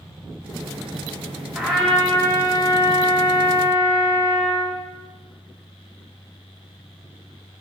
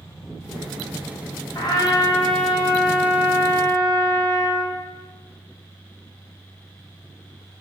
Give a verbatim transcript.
(no speech)